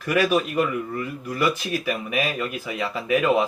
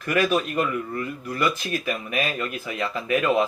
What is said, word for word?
그래도 이걸 눌러치기 때문에 여기서 약간 내려와서